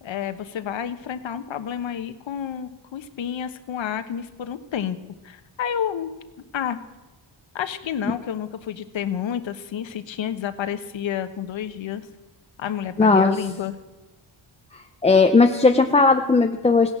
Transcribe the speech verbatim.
é, você vai enfrentar um problema aí com, com espinhas, com acnes por um tempo. Aí eu, ah, acho que não, que eu nunca fui de ter muito, assim, se tinha, desaparecia com dois dias. Ai, mulher, paguei a Nossa. língua. É, mas tu já tinha falado comigo que teu rosto